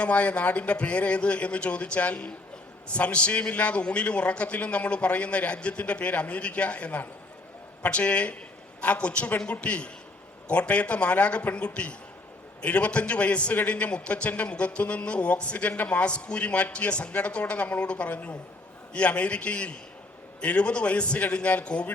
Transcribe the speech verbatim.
നാടിന്റെ പേരേത് എന്ന് ചോദിച്ചാൽ സംശയമില്ലാതെ ഊണിലും ഉറക്കത്തിലും നമ്മൾ പറയുന്ന രാജ്യത്തിന്റെ പേര് അമേരിക്ക എന്നാണ്. പക്ഷേ ആ കൊച്ചു പെൺകുട്ടി, കോട്ടയത്തെ മാലാക പെൺകുട്ടി, എഴുപത്തഞ്ച് വയസ്സ് കഴിഞ്ഞ മുത്തച്ഛൻ്റെ മുഖത്തു നിന്ന് ഓക്സിജന്റെ മാസ്ക് ഊരി മാറ്റിയ സങ്കടത്തോടെ നമ്മളോട് പറഞ്ഞു, ഈ അമേരിക്കയിൽ എഴുപത് വയസ്സ് കഴിഞ്ഞാൽ കോവിഡ്